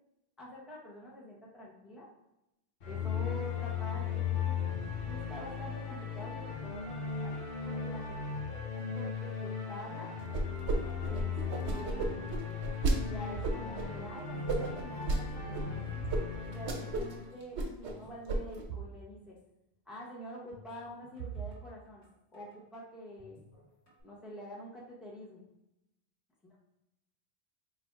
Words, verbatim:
hacer que la persona se sienta tranquila. Eso tratar de está bastante complicado porque todo con la dificultada ya es como que ay, no puede nada. De repente si uno va al médico y le dice, ah señor, ocupa una cirugía de corazón, o ocupa que no sé, le hagan un cateterismo.